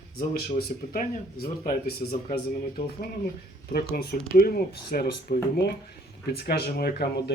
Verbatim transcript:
Залишилося питання, звертайтеся за вказаними телефонами, проконсультуємо, все розповімо, підскажемо, яка модель